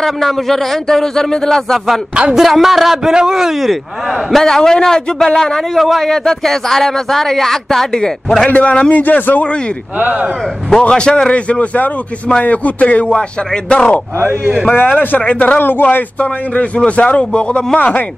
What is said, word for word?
rabnaa musharaxiinta inuusan mid la safan cabdiraxmaan raabina wuxuu yidhi madaxweynaha jubbaland aniga waaye dadka iscaleema saaraya cagta ha dhigeen war xildhibaan amiin jeeso wuxuu yidhi booqashada ra'iisul wasaaruhu kismaayo ku tegey waa sharci darro magaalo sharci darro lagu haystona in ra'iisul wasaaruhu booqdo ma ahayn